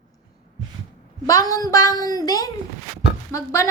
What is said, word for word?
Bangon-bangon din. Magbanat